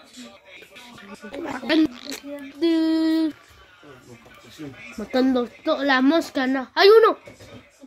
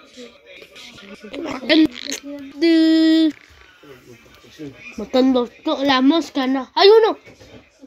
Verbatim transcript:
Matando todas las moscas, no. ¡Hay uno!